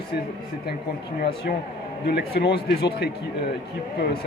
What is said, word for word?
C'est une continuation de l'excellence des autres équipes.